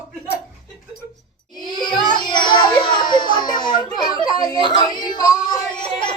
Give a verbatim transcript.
Happy birthday,